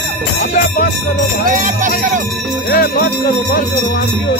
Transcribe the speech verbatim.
अबे बस करो भाई, बस करो, ए बस करो, बस करो, आपकी